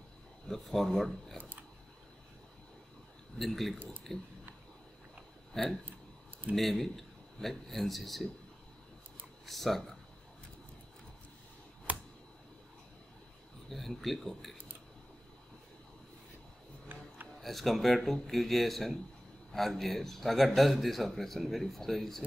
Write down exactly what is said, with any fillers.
the forward arrow. Then click OK and name it like N C C Saga. Okay, and click OK. As compared to Q J S and R J S, Saga does this operation very fast. So